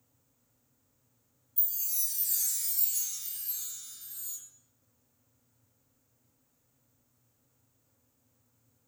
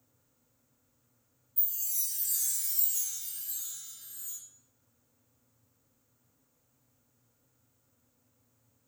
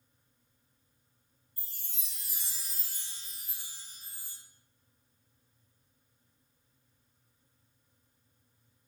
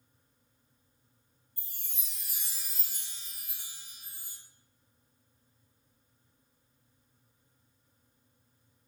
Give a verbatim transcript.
(no speech)